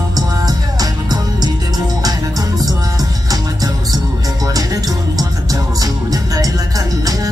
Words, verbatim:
(no speech)